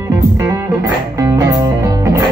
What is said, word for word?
(no speech)